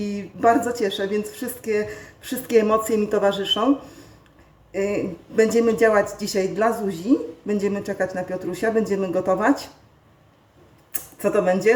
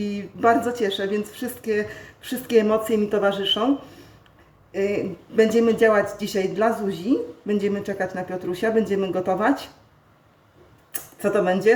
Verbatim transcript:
i bardzo cieszę, więc wszystkie, wszystkie emocje mi towarzyszą. Będziemy działać dzisiaj dla Zuzi, będziemy czekać na Piotrusia, będziemy gotować. Co to będzie?